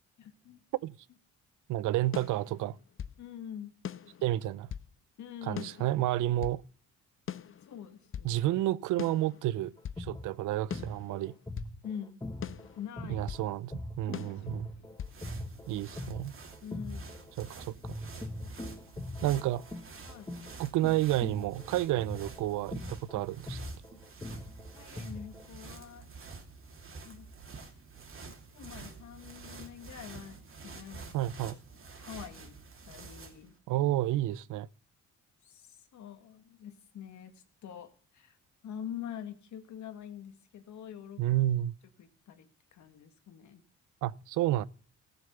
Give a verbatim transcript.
なんかレンタカーとかうん。してみたいなうん。感じですかね。周りもそうですよ自分ね。の車を持ってる人ってやっぱ大学生あんまりうん。いないなそい。うなんで。うんうんうん。いいですね。うん。そっかそっか。なんかはい。国内以外にも海外の旅行は行ったことあるんでしたっけ？海外の旅行は、でもまださんねんぐらい前ですかね。はいはい。ハワイに行ったり、おー、いいですね。そうですね。ちょっと、あんまり記憶がないんですけど、ヨーロッうパちょん。くちょく行ったりって感じですかね。あ、そうなん。